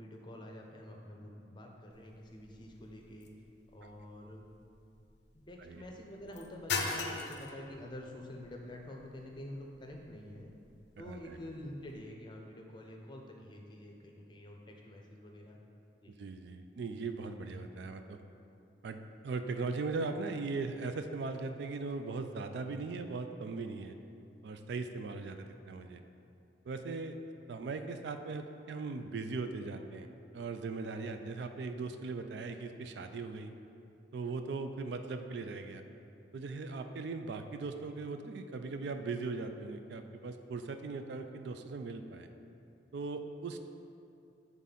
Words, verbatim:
Video call आ जाता है, हम अपना बात कर रहे हैं किसी भी चीज़ को लेके, और टेक्स्ट राइट, मैसेज वगैरह होता है, बाकी आपको पता है कि अदर सोशल मीडिया प्लेटफॉर्म पे कहीं न कहीं हम लोग कनेक्ट नहीं है। तो एक करेक्ट। लिमिटेड ही है कि हाँ, वीडियो कॉल या कॉल तक ही है चीज़ें कहीं न कहीं, और टेक्स्ट मैसेज वगैरह। जी। जी, जी। नहीं, ये बहुत बढ़िया बताया मतलब बट और टेक्नोलॉजी में जो आप ना ये ऐसा इस्तेमाल करते हैं कि जो बहुत ज़्यादा भी नहीं है, बहुत कम भी नहीं है और सही इस्तेमाल हो जाता दिखता है मुझे। तो वैसे समय के साथ में होता है कि हम बिज़ी होते जाते हैं और ज़िम्मेदारियाँ आती हैं। जैसे आपने एक दोस्त के लिए बताया है कि उसकी शादी हो गई, तो वो तो फिर मतलब के लिए रह गया। तो जैसे आपके लिए बाकी दोस्तों के होता है कि कभी-कभी आप बिज़ी हो जाते होंगे कि आपके पास फुर्सत ही नहीं होता कि दोस्तों से मिल पाएँ। तो उस